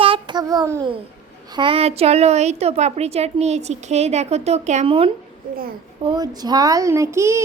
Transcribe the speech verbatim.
চাট খাবো আমি। হ্যাঁ চলো, এই তো পাপড়ি চাট নিয়েছি, খেয়ে দেখো তো কেমন। ও ঝাল নাকি?